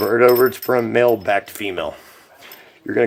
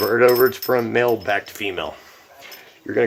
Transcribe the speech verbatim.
Bird over, it's from male back to female. You're going